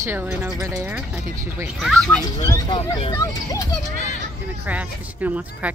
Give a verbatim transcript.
Chilling over there. I think she's waiting for a swing. She's gonna crash because she's gonna want to practice.